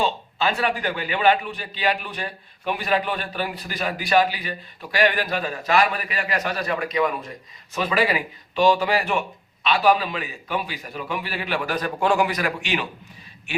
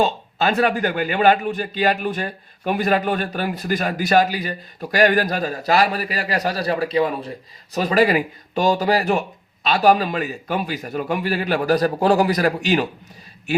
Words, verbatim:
તો આન્સર આપી દીધા ભાઈ, લેમડા આટલું છે, કે આટલું છે, કમવિસ્તાર આટલો છે, ત્રણ દિશા દિશા આટલી છે, તો કયા વિધાન સાચા છે, ચાર માંથી કયા કયા સાચા છે આપણે કહેવાનું છે. સમજ પડે કે નહીં? તો તમે જો આ તો આમને મળી જાય કમવિસ્તાર. ચલો કમવિસ્તાર કેટલા આપ્યો? દસ આપ્યો. કોનો કમવિસ્તાર આપ્યો? ઈનો.